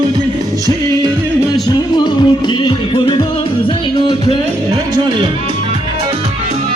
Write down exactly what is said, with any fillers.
şehir başıma ki kurban Zeyno köy